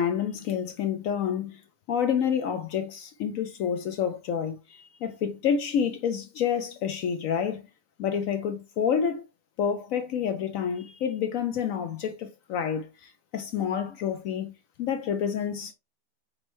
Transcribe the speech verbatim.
Random skills can turn ordinary objects into sources of joy. A fitted sheet is just a sheet, right? But if I could fold it perfectly every time, it becomes an object of pride, a small trophy that represents